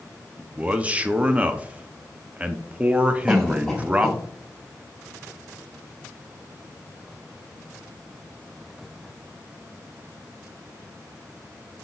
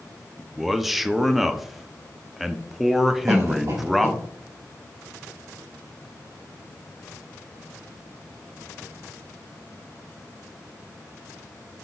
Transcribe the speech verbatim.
was sure enough, and poor Henry dropped.